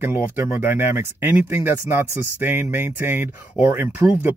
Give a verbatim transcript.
law of thermodynamics. Anything that's not sustained, maintained, or improved upon